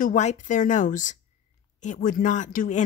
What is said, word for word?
to wipe their nose. It would not do anything.